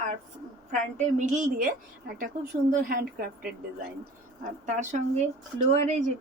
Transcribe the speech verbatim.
আর ফ্রন্টে মিডল দিয়ে একটা খুব সুন্দর হ্যান্ডক্রাফটেড ডিজাইন। আর তার সঙ্গে লোয়ারে যে